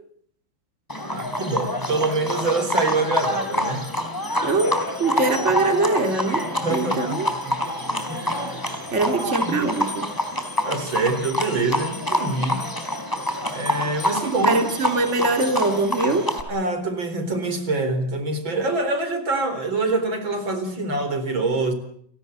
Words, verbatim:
Que bom, pelo menos ela saiu agradável, né? Eu não era pra agradar ela, né? Então, era o que tinha pra hoje. Tá certo, beleza. É, mas que bom. Espero que sua mãe melhore logo, viu? Ah, também, também espero, também espero. Ela, ela, já tá, ela já tá naquela fase final da virose.